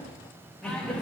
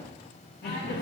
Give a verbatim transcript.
(no speech)